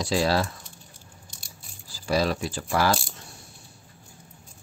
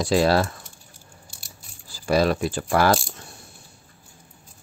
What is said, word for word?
aja ya supaya lebih cepat.